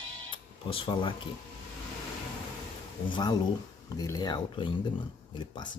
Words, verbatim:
Posso falar que o valor dele é alto ainda, mano. Ele passa